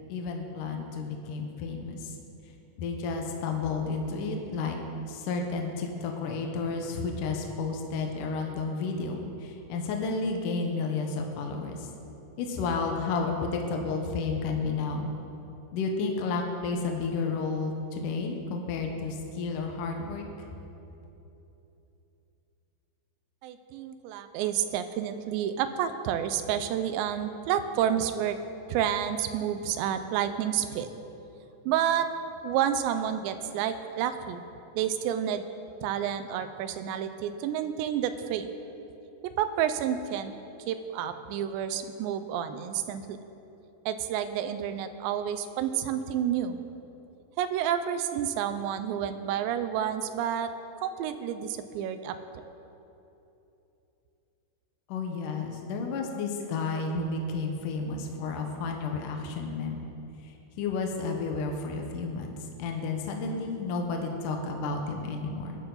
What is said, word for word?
even plan to become famous. They just stumbled into it, like certain TikTok creators who just posted a random video and suddenly gained millions of followers. It's wild how unpredictable fame can be now. Do you think luck plays a bigger role today compared to skill or hard work? I think luck is definitely a factor, especially on platforms where trends moves at lightning speed. But once someone gets like lucky, they still need talent or personality to maintain that fame. If a person can keep up, viewers move on instantly. It's like the internet always wants something new. Have you ever seen someone who went viral once but completely disappeared after? Oh yes, there was this guy who became famous for a funny reaction meme. He was everywhere for a few months, and then suddenly nobody talked about him anymore.